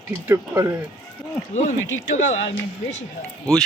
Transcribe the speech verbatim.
TikTok করে ও আমি TikTok আর আমি বেশি খাই